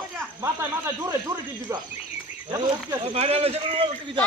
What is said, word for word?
মাথায় মাথায় জোরে জোরে দিন দিবা।